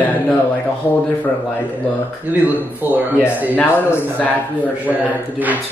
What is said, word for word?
Yeah, no, like a whole different like yeah. look. You'll be looking fuller on yeah, stage. Yeah, now I know exactly like, what sure. I have to do to